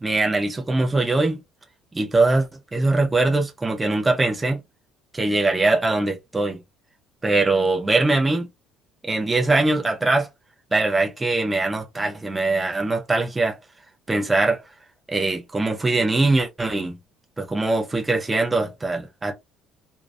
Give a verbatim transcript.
me analizo cómo soy hoy y todos esos recuerdos como que nunca pensé que llegaría a donde estoy. Pero verme a mí en diez años atrás, la verdad es que me da nostalgia, me da nostalgia pensar eh, cómo fui de niño y pues cómo fui creciendo hasta,